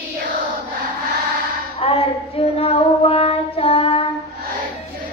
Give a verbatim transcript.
अर्जुन उवाच